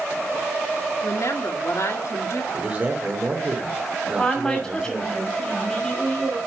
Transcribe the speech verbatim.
Remember what I can do. Exactly, no kidding. No, On my touching him, he immediately